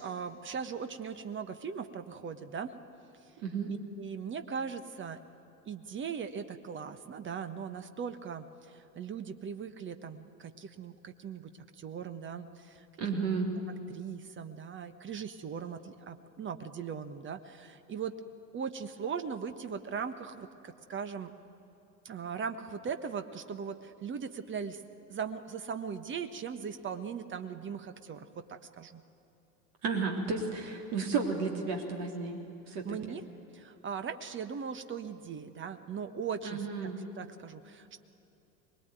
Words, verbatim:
А, щас же очень-очень много фильмов про выходит, да? И Мгм. и мне кажется, идея- это классно, да, но настолько люди привыкли там к каких-нибудь к каким-нибудь актерам, да, каким-нибудь там Мгм. актрисам, да, и к режиссерам отли оп ну, определенным, да. И вот очень сложно выйти вот рамках, вот как скажем, а, рамках вот этого, то чтобы вот люди цеплялись за му за саму идею, чем за исполнение там любимых актеров, вот так скажу. Ага, то есть, ну, всё вот для тебя, что важнее всё-таки? Мне? А, раньше я думала, что идея, да, но очень, с так с Мгм. так скажу, ш